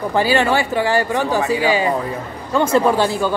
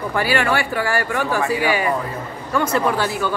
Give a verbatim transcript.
Compañero nuestro acá de pronto, así que... Obvio. ¿Cómo se porta Nico?